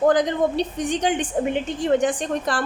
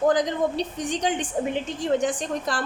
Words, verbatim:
और अगर वो अपनी फिजिकल डिसेबिलिटी की वजह से कोई काम